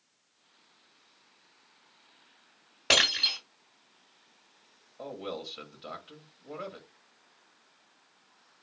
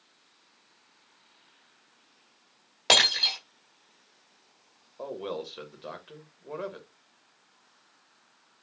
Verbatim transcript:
"Oh, well," said the Doctor, "what of it?"